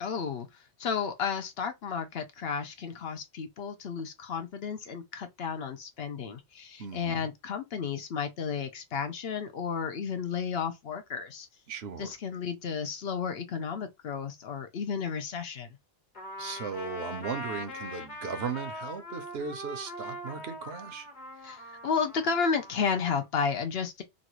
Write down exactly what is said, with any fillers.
Oh, so a stock market crash can cause people to lose confidence and cut down on spending. Hmm. And companies might delay expansion or even lay off workers. This Sure. can lead to slower economic growth or even a recession. So I'm wondering, can the government help if there's a stock market crash? Well, the government can help by adjusting